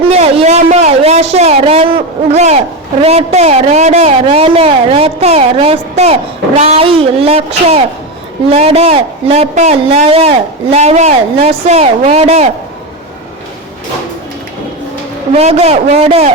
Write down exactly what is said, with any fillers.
यम यश रंग रट rod run रथ रस्त राई लक्ष लड लप लय लव लस वड वग वड